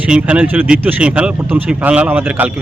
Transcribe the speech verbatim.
Semifinal ছিল, দ্বিতীয় semifinal. প্রথম সেমিফাইনাল আমাদের কালকে